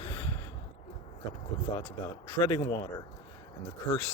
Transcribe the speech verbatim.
A couple quick thoughts about treading water and the curse